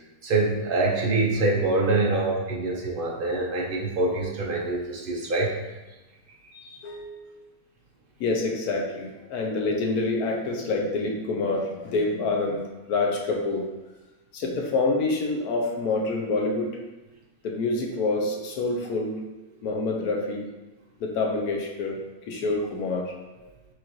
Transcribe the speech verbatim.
So actually, it's a golden era of Indian cinema, the nineteen forties to nineteen sixties, right? Yes, exactly. And the legendary actors like Dilip Kumar, Dev Anand, Raj Kapoor set the foundation of modern Bollywood. The music was soulful. Muhammad Rafi, Lata Mangeshkar, Kishore Kumar.